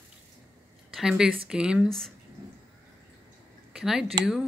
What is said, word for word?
Time-based games. Can I do